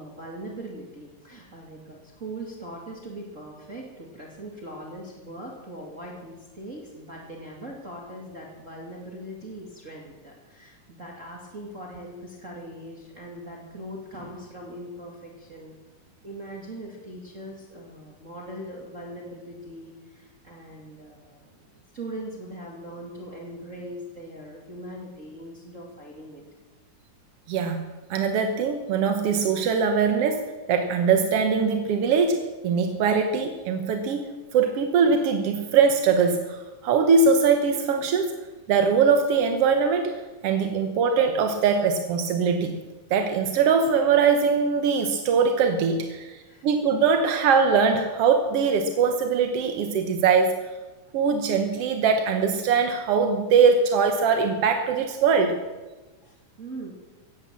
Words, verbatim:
vulnerability. Uh, like uh, schools taught us to be perfect, to present flawless work, to avoid mistakes, but they never taught us that vulnerability is strength, that asking for help is courage, and that growth comes from imperfection. Imagine if teachers uh, modeled vulnerability, and uh, students would have learned to embrace their humanity instead of hiding it. Yeah, another thing, one of the social awareness that understanding the privilege, inequality, empathy for people with the different struggles, how the societies functions, the role of the environment, and the importance of that responsibility. That instead of memorizing the historical date, we could not have learned how the responsibility is exercised, who gently that understand how their choice are impact to this world. Hmm.